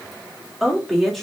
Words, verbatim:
Oh, Beatrice.